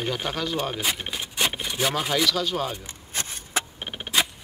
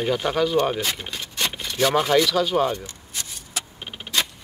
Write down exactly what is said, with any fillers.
Já tá razoável aqui. Já é uma raiz razoável.